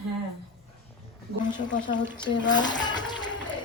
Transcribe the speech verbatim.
হ্যাঁ মাংস কষা হচ্ছে এবার।